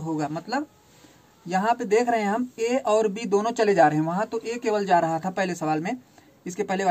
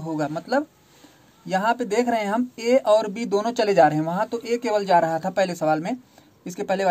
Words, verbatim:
होगा। मतलब यहाँ पे देख रहे हैं हम ए और बी दोनों चले जा रहे हैं, वहां तो ए केवल जा रहा था पहले सवाल में, इसके पहले